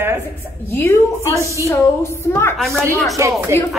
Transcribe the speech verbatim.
You See, are she, so smart. I'm ready smart. to troll.